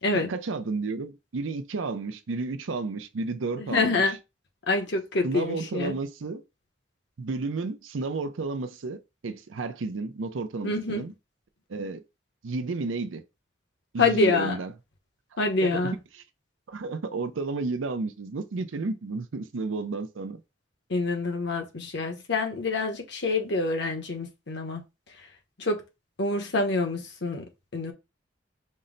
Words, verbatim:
Sen Evet. kaç aldın diyorum. Biri iki almış, biri üç almış, biri dört almış. Ay çok Sınav kötüymüş ya. ortalaması, bölümün sınav ortalaması, hepsi, herkesin not Hı hı. ortalamasının e, yedi mi neydi? Yüz Hadi ya. üzerinden. Hadi ya. Ortalama yedi almışız. Nasıl geçelim ki bunu sınavı ondan sonra? İnanılmazmış ya. Sen birazcık şey bir öğrencimsin ama. Çok umursamıyormuşsun